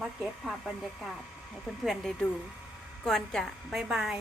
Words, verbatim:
มาเก็บภาพบรรยากาศให้เพื่อนๆได้ดูก่อนจะบ๊ายบาย